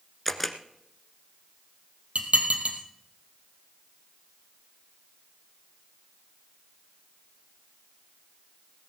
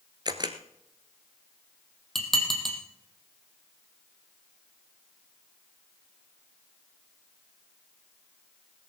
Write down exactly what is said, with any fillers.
(no speech)